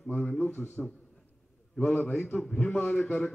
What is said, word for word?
మనం ఎన్నో చూస్తాం. ఇవాళ రైతు బీమా అనే కార్యక్రమం